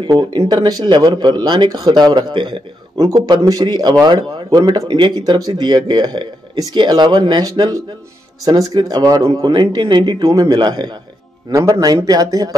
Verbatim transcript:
को international level पर लाने का खिताब रखते हैं। उनको Padmashri award government of India की तरफ से दिया गया है। इसके अलावा नेशनल संस्कृत अवार्ड उनको नाइनटीन नाइंटी टू में मिला है। नंबर नाइन पे आते हैं